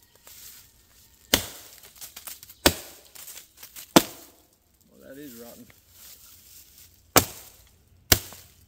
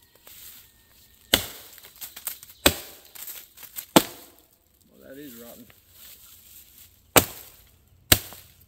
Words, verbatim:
Well, that is rotten.